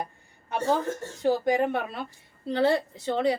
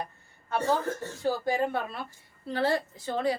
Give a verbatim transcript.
അപ്പോൾ ഷോപ്പേരൻ പറഞ്ഞു നിങ്ങൾ ഷോൾ